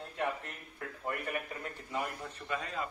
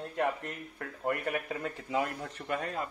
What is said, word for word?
कि आपकी oil collector में कितना ऑयल भर चुका है। आप